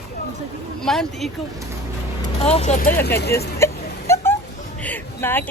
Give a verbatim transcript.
Man, ikaw. Oh, so talaga just.